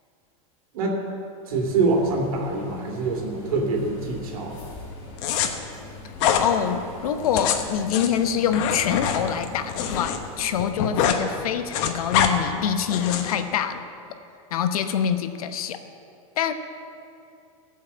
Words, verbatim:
那只是往上打而已吗？还是有什么特别的技巧？哦，如果你今天是用拳头来打的话，球就会飞得非常高，因为你力气用太大了，然后接触面积比较小。但